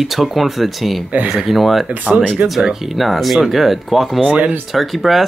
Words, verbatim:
He took one for the team. He's like, you know what? It still looks good, turkey. Though. Nah, it's I mean, still good. Guacamole, see, turkey breast.